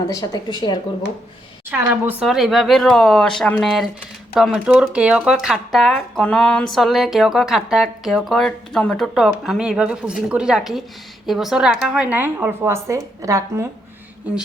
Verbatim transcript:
আমাদের সাথে একটু শেয়ার করব। সারা বছর এইভাবে রস আপনার টমেটোর কেউ কয় খাট্টা, কোনো অঞ্চলে কেউ কয় খাট্টা, কেউ কয় টমেটোর টক, আমি এইভাবে ফ্রিজিং করে রাখি। এবছর রাখা হয় নাই, অল্প আছে, রাখমু।